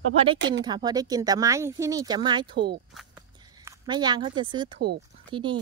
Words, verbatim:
ก็พอได้กินค่ะพอได้กินแต่ไม้ที่นี่จะไม้ถูกไม้ยางเขาจะซื้อถูกที่นี่